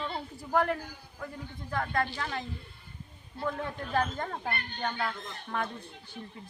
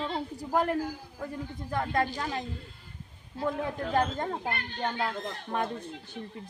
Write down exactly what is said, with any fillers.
ওরকম কিছু বলেনি, ওই জন্য কিছু দাবি জানাইনি। বললে হয়তো দাবি জানাতাম যে আমরা মাদুর শিল্পীর